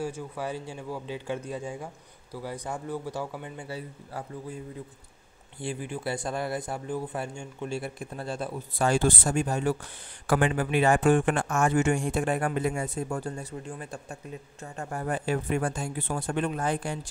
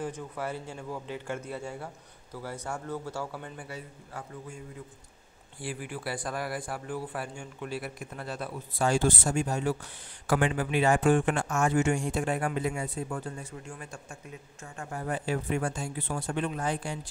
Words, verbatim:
जो fire engine है वो अपडेट कर दिया जाएगा। तो गाइस आप लोग बताओ कमेंट में गाइस आप लोगों को ये वीडियो ये वीडियो कैसा लगा गाइस, आप लोगों को फायर इंजन को लेकर कितना ज़्यादा उत्साहित, तो सभी भाई लोग कमेंट में अपनी राय प्रयोग करना। आज वीडियो यहीं तक रहेगा, मिलेंगे ऐसे ही बहुत जल्द नेक्स्ट वीडियो में, तब तक के लिए tata bye bye everyone, thank you so much. सभी लोग लाइक एंड